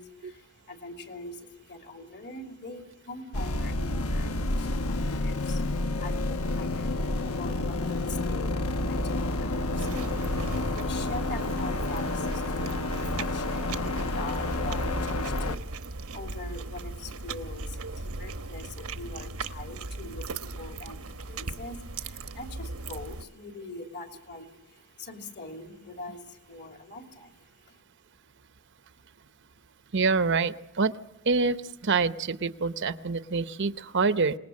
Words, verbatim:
Adventures as we get older, they become quieter and more personal. Adulthood might be more welcome still mentally exhausting, which show that more focuses on reflection, uh, more attention over what it feels deeper because we are tied to the people and places, not just goals. Maybe that's why some stay with us for a lifetime. You're right. What ifs tied to people definitely hit harder